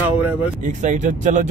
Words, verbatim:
हो रहा है बस एक साइड से। चलो